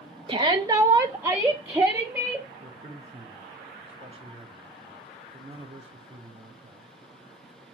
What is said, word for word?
Ten dollars? Are you kidding me?